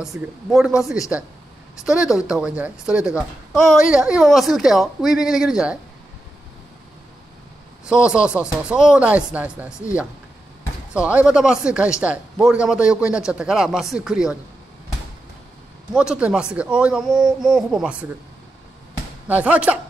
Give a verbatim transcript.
まっすぐ、ボールまっすぐしたい。ストレート打った方がいいんじゃない？ストレートが。ああ、いいね。今まっすぐ来たよ。ウィービングできるんじゃない？そうそうそうそうそう。ナイスナイスナイス。いいやん。そう、あれまたまっすぐ返したい。ボールがまた横になっちゃったから、まっすぐ来るように。もうちょっとでまっすぐ。おお、今もう、もうほぼまっすぐ。ナイス。あ、来た。